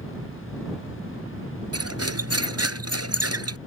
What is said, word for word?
(no speech)